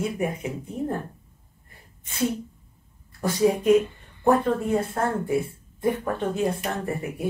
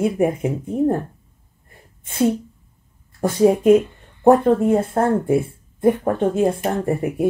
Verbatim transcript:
ir de Argentina? Sí. O sea que cuatro días antes, tres, cuatro días antes de que